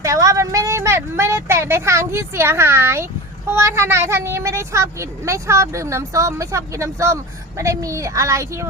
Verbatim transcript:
แต่ว่ามันไม่ได้แบบไม่ได้แตกในทางที่เสียหายเพราะว่าทนายท่านนี้ไม่ได้ชอบกินไม่ชอบดื่มน้ำส้มไม่ชอบกินน้ำส้มไม่ได้มีอะไรที่